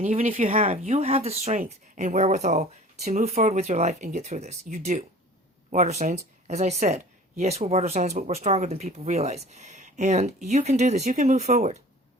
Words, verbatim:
And even if you have, you have the strength and wherewithal to move forward with your life and get through this. You do. Water signs, as I said, yes, we're water signs, but we're stronger than people realize. And you can do this. You can move forward.